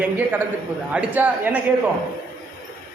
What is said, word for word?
எங்கேயே கடந்துட்டு போகுது. அடித்தா என்ன கேட்கும்?